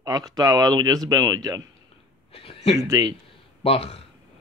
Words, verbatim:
Aktavar, hogy ezt bemondjam. Idén. Bach.